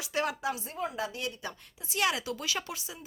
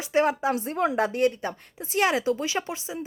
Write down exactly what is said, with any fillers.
বসতে পারতাম, জীবনটা দিয়ে দিতাম। তো চেয়ারে তো বইসা পড়ছেন